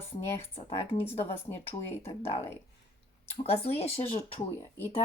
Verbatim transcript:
nie chce, tak? Nic do Was nie czuje i tak dalej. Okazuje się, że czuje. I